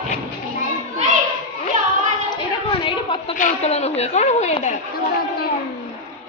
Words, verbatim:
ଏଇଟା କ'ଣ ଏଇଟା ପତାକା ଉତ୍ତୋଳନ ହୁଏ କ'ଣ ହୁଏ ଏଇଟା